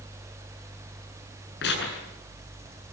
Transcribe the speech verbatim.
(no speech)